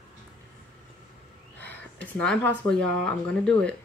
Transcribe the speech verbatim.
It's not impossible, y'all. I'm gonna do it.